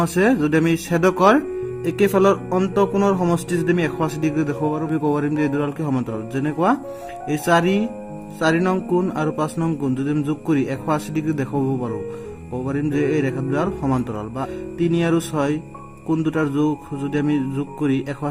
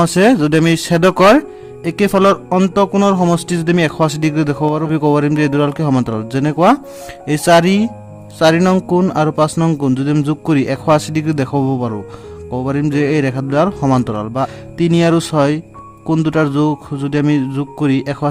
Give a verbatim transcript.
আছে যদি আমি ছেদকৰ একেফলৰ অন্তকোণৰ সমষ্টি যদি আমি এশ আশী ডিগ্ৰী দেখাব পাৰো আমি ক'ব পাৰিম যে এই দুডাল কি সমান্তৰাল যেনেকুৱা এই চাৰি চাৰি নং কোণ আৰু পাঁচ নং কোণ যদি আমি যোগ কৰি এশ আশী ডিগ্ৰী দেখাব পাৰো ক'ব পাৰিম যে এই ৰেখা দুডাল সমান্তৰাল বা তিনি আৰু ছয় কোণ দুটাৰ যোগ যদি আমি যোগ কৰি এশ